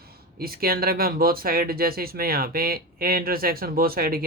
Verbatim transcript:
इसके अंदर भी हम बोथ साइड, जैसे इसमें यहाँ पे ए इंटरसेक्शन बोथ साइड के